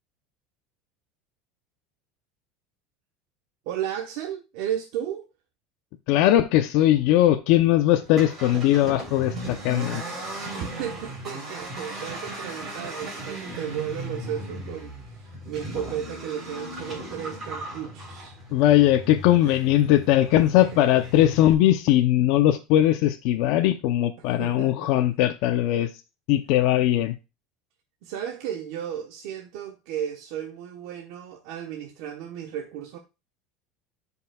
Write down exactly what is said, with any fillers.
Hola Axel, ¿eres tú? Claro que soy yo. ¿Quién más va a estar escondido abajo de esta cama? Ahorita que te vuelven los sesos con mi escopeta que le quedan solo tres cartuchos. Vaya, qué conveniente. Te alcanza para tres zombies si no los puedes esquivar y como para un hunter tal vez, si te va bien. Sabes que yo siento que soy muy bueno administrando mis recursos